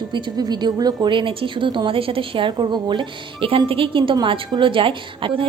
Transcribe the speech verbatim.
চুপি চুপি ভিডিওগুলো করে এনেছি শুধু তোমাদের সাথে শেয়ার করব বলে। এখান থেকেই কিন্তু মাছগুলো যায়। আর কোথায়